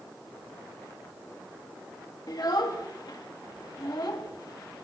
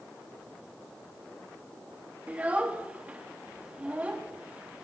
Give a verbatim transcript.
Hello? Mo?